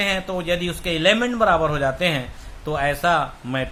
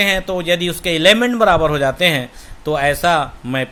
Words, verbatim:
हैं तो यदि उसके एलिमेंट बराबर हो जाते हैं तो ऐसा मैप